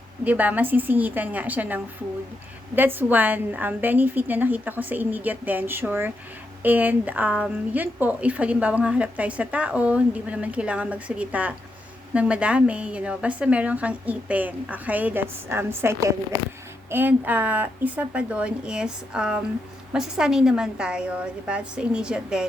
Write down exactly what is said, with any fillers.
'Di ba? Masisingitan nga siya ng food. That's one um, benefit na nakita ko sa immediate denture. And, um, yun po, if halimbawa haharap tayo sa tao, hindi mo naman kailangan magsalita ng madami, you know, basta meron kang ipin. Okay? That's um, second. And, uh, isa pa doon is, um, masasanay naman tayo, 'di ba? Sa immediate denture.